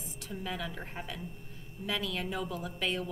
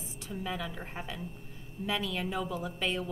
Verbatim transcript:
to men under heaven, many a noble of Beowulf